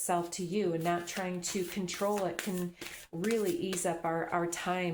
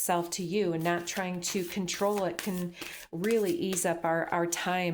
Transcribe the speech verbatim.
itself to you, and not trying to control it can really ease up our, our time